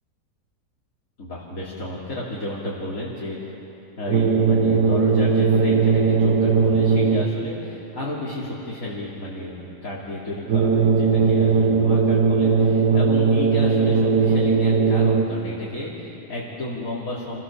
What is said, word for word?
বাহ! বেশ চমৎকার আপনি যেমনটা বললেন যে, আ এই মানে দরজার যে ফ্রেম যেটাকে চৌকাঠ বলে সেইটা আসলে আরো বেশি শক্তিশালী মানে কাঠ দিয়ে তৈরি করা হয়। যেটাকে আসলে লোহা কাঠ বলে এবং এইটা আসলে শক্তিশালী দেয়ার কারণ, কারণ এটাকে একদম লম্বা সম